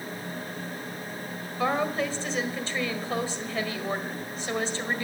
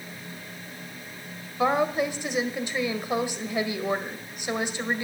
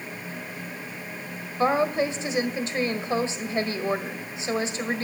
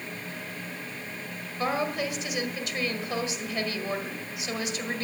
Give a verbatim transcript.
Varro placed his infantry in close and heavy order, so as to reduce